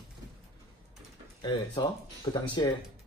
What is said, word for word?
예,서 그 당시에